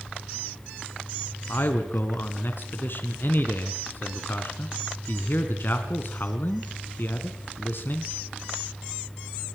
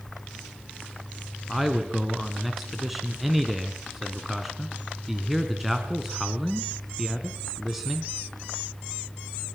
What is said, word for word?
I would go on an expedition any day, said Lukashka. Do you hear the jackals howling? He added, listening.